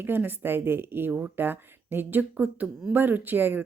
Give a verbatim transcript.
ಈಗ ಅನ್ನಿಸ್ತಾ ಇದೆ. ಈ ಊಟ ನಿಜಕ್ಕೂ ತುಂಬ ರುಚಿಯಾಗಿರುತ್ತೆ.